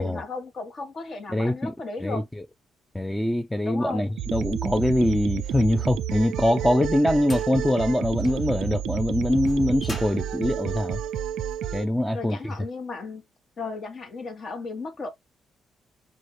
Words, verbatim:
điện thoại không cũng không có thể nào Cái mà đấy thì unlock cái đấy cái đấy được. chịu. Cái đấy cái đấy Đúng bọn này không? nó cũng có cái gì hình như không, hình như có có cái tính năng nhưng mà không ăn thua lắm, bọn nó vẫn vẫn mở được, bọn nó vẫn vẫn vẫn scroll được dữ liệu sao ấy. Cái đúng là Rồi iPhone chẳng thì hạn thật. như mà rồi chẳng hạn như điện thoại ông bị mất rồi